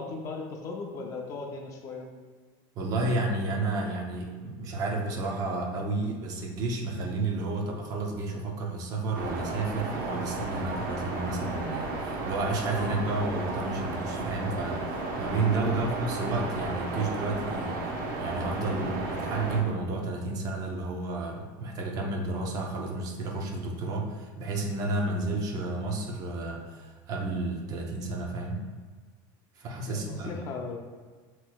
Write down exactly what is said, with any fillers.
طول بعد التخرُّج والّا تقعد هنا شوية؟ والله يعني أنا يعني مش عارف بصراحة أوي، بس الجيش مخلّيني اللي هو طَب أخلّص جيش وأفكّر في السفر والّا أسافر والّا أستنى لغاية مثلًا اللي هو أعيش حياتي هناك بقى وما أطنّش الجيش فاهم؟ فما بين ده وده وفي نفس الوقت يعني الجيش دلوقتي يعني هافضل متحجّم بموضوع تلاتين سَنة ده اللي هو محتاج أكمّل دراسة، أخلّص ماجستير، أخُش في دكتوراه، بحيث إن أنا ما انزلش مصر قبل التلاتين سَنة فاهم؟ هي فحاسسها صحيح